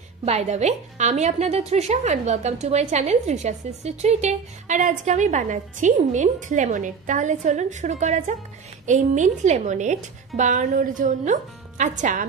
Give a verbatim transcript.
By the way, আমি আপনাদের Trisha and welcome to my channel Trisha sister ট্রিটে। আর আজকে আমি বানাচ্ছি মিন্ট লেমনেড। তাহলে চলুন শুরু করা যাক। এই মিন্ট লেমনেড বানানোর জন্য আচ্ছা